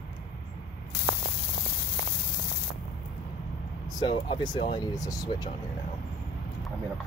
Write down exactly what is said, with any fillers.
So obviously all I need is a switch on here now. I'm gonna